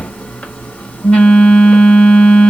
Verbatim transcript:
Mm.